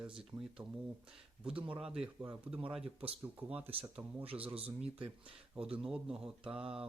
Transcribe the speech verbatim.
з дітьми, тому будемо раді, будемо раді поспілкуватися та, може, зрозуміти один одного та